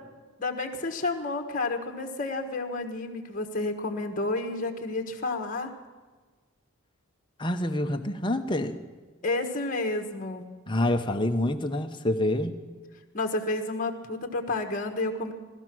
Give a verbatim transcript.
Ainda bem que você chamou, cara. Eu comecei a ver o anime que você recomendou e já queria te falar. Ah, você viu Hunter x Hunter? Esse mesmo. Ah, eu falei muito, né? Pra você ver. Nossa, fez uma puta propaganda e eu, come-